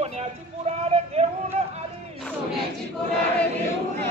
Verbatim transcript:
सोन्याची कुऱ्हाड घेऊन आली, सोन्याची कुऱ्हाड घेऊन